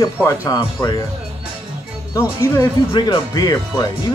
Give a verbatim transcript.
a part-time prayer. Don't, even if you're drinking a beer, pray. Even